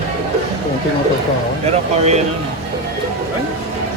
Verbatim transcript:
Kung tinutok ko. Pero Korean ano? Ay?